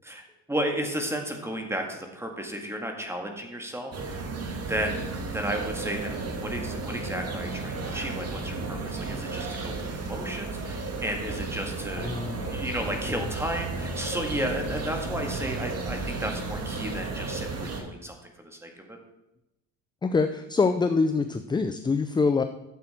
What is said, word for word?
Well, it's the sense of going back to the purpose. If you're not challenging yourself, then then I would say that what ex what exactly are you trying to achieve? Like, what's your purpose? Like, is it just to go through the motions? And is it just to, you know, like kill time? So yeah, and, and that's why I say I, I think that's more key than just simply doing something for the sake of it. Okay, so that leads me to this. Do you feel like